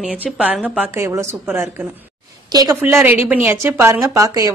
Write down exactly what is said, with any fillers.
பண்ணியாச்சு. பாருங்க பார்க்க எவ்வளவு சூப்பரா இருக்குன்னு. கேக்க ஃபுல்லா ரெடி பண்ணியாச்சு. பாருங்க பார்க்க